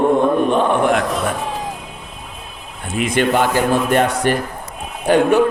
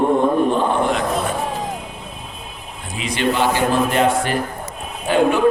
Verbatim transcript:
আল্লাহু আকবার। হাদিসে পাকের মধ্যে আসছে এগুলো